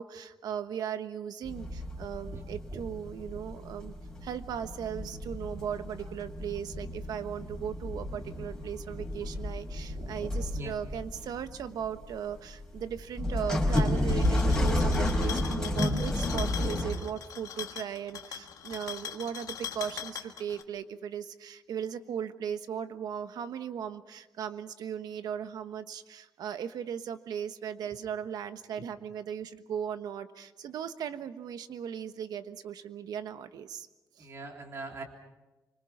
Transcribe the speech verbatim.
uh, we are using um, it to you know um, help ourselves to know about a particular place. Like if I want to go to a particular place for vacation, i i just Yeah. uh, can search about uh, the different uh, travel related videos of that place to know about which spot to visit, what food to try, and uh, what are the precautions to take. Like if it is if it is a cold place, what wa- how many warm garments do you need, or how much, uh, if it is a place where there is a lot of landslide happening, whether you should go or not. So those kind of information you will easily get in social media nowadays. Yeah, and uh,